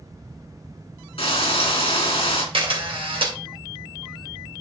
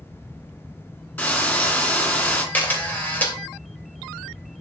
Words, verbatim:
(no speech)